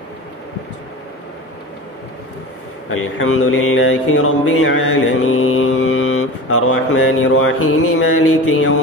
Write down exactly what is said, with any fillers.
الحمد لله رب العالمين الرحمن الرحيم مالك يوم